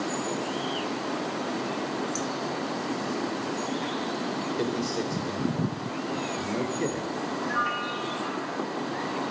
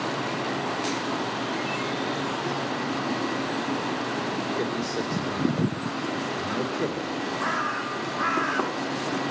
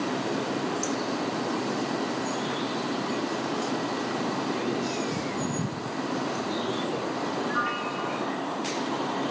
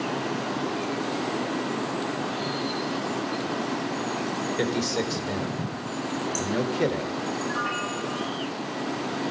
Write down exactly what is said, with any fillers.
fifty-six. No kidding.